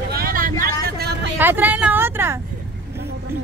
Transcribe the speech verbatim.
Ahí traen la otra.